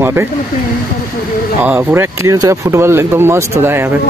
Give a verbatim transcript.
वहाँ पे पूरा क्लीन हो चुका है, फुटबॉल एकदम मस्त होता है यहाँ पे।